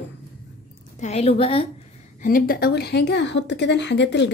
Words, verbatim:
تعالوا بقى هنبدأ. اول حاجة هحط كده الحاجات